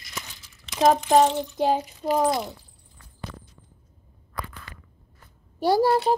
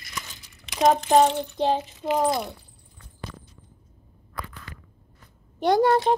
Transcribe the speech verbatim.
Top bell with that fall. You're not